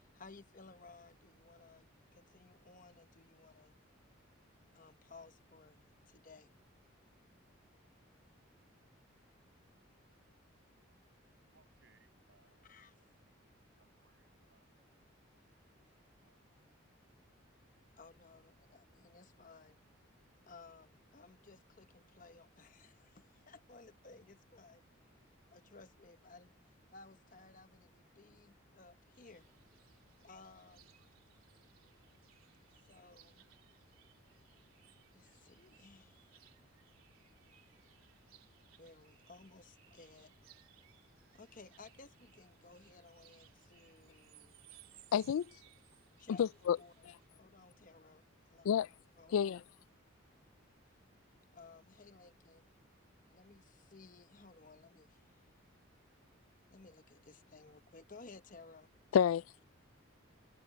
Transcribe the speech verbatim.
How you feeling, Ron? Do you want to continue on, or do you want to um, pause for today? Oh no, I mean it's fine. Um, I'm just clicking play on on the thing. It's fine. Uh, trust me, if I if I was tired, I wouldn't even be up here. Um, so let's see. We're almost at. Okay, I guess we can go ahead on into I think chapter before, four. Hold on, Tara. Let me yeah, go yeah, yeah. ahead. Um, hey, Lincoln. Let me see. Hold on. Let me let me look at this thing real quick. Go ahead, Tara. Sorry.